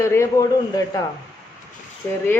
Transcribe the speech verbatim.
ചെറിയ ബോർഡും ഉണ്ട് കേട്ടോ. ചെറിയ